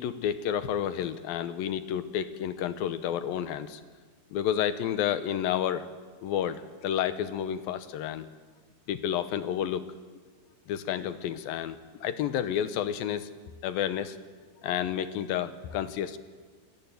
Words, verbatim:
to take care of our health, and we need to take in control with our own hands, because I think the in our world the life is moving faster and people often overlook this kind of things. And I think the real solution is awareness and making the conscious